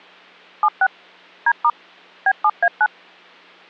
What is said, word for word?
(no speech)